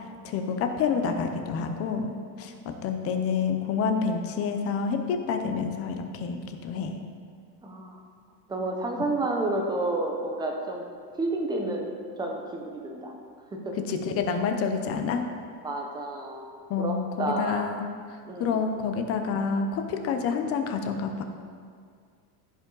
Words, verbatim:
들고 카페로 나가기도 하고 어떤 때는 공원 벤치에서 햇빛 받으면서 이렇게 읽기도 해. 아, 너무 상상만으로도 뭔가 좀 힐링되는 그런 기분이 든다. 그치, 되게 낭만적이지 않아? 맞아. 어, 부럽다. 거기다, 음. 그럼 거기다가 커피까지 한 잔 가져가 봐.